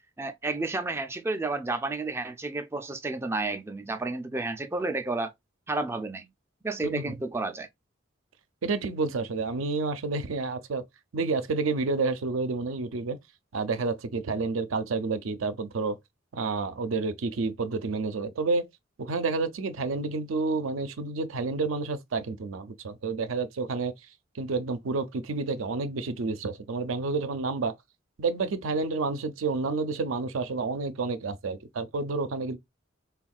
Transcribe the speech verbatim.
আহ, এক দেশে আমরা হ্যান্ডশেক করি, আবার জাপানে কিন্তু হ্যান্ডশেকের প্রসেসটা কিন্তু নাই একদমই। জাপানে কিন্তু কেউ হ্যান্ডশেক করলে এটাকে ওরা খারাপ ভাবে নাই। ঠিক আছে, এটা কিন্তু করা যায়। এটা ঠিক বলছো আসলে। আমিও আসলে আজকে দেখি, আজকে থেকে ভিডিও দেখা শুরু করে দেবো না ইউটিউবে। আহ, দেখা যাচ্ছে কি থাইল্যান্ডের কালচার গুলা কি, তারপর ধরো আহ ওদের কি কি পদ্ধতি মেনে চলে। তবে ওখানে দেখা যাচ্ছে কি থাইল্যান্ডে কিন্তু মানে শুধু যে থাইল্যান্ডের মানুষ আছে তা কিন্তু না, বুঝছো। তো দেখা যাচ্ছে ওখানে কিন্তু একদম পুরো পৃথিবী থেকে অনেক বেশি টুরিস্ট আছে। তোমার ব্যাংককে যখন নামবা দেখবা কি থাইল্যান্ডের মানুষের চেয়ে অন্যান্য দেশের মানুষ আসলে অনেক অনেক আছে আর কি। তারপর ধরো ওখানে